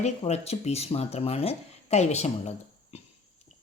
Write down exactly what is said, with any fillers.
വളരെ കുറച്ച് പീസ് മാത്രമാണ് കൈവശമുള്ളത്.